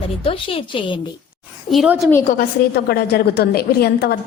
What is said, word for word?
అందరితో షేర్ చేయండి. ఈ రోజు మీకు ఒక స్త్రీతో కూడా జరుగుతుంది. వీరు ఎంత